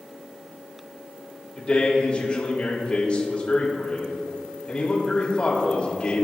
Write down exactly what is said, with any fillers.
Today, his usually merry face was very grave, and he looked very thoughtful as he gave